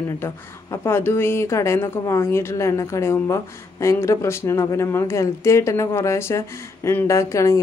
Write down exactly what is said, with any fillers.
കേട്ടോ. അപ്പോൾ അതും ഈ കടയിൽ നിന്നൊക്കെ വാങ്ങിയിട്ടുള്ള എണ്ണക്കടയാകുമ്പോൾ ഭയങ്കര പ്രശ്നമാണ്. അപ്പോൾ നമ്മൾക്ക് ഹെൽത്തി ആയിട്ട് തന്നെ കുറേശ്ശെ ഉണ്ടാക്കുകയാണെങ്കിൽ